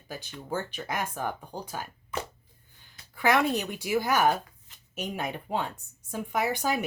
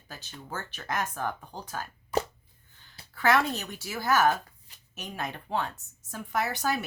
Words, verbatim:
but you worked your ass off the whole time. Crowning you, we do have a Knight of Wands. Some fire sign